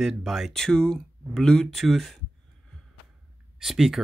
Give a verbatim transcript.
by two Bluetooth speakers.